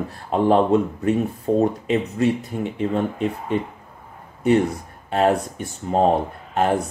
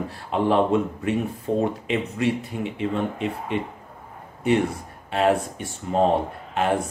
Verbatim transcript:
Allah will bring forth everything, even if it is as small as